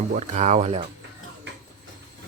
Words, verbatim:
บวชขาวแล้ว